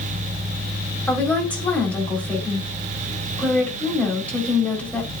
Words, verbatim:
Are we going to land, Uncle Phaeton? Queried Bruno, taking note of that